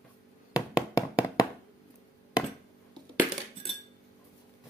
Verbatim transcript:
(no speech)